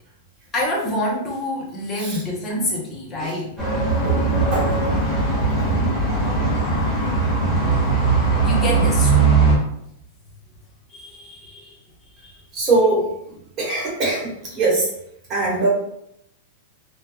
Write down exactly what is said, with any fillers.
I don't want to live defensively, right? You get this. So yes, and uh,